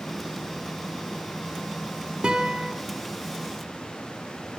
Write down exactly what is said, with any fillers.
(no speech)